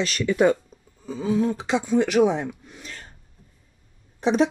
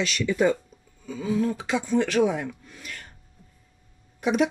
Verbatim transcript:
Это, ну, как мы желаем. Когда